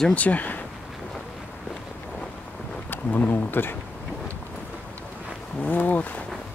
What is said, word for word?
Идемте внутрь. Вот